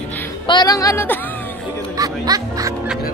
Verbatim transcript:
Parang ano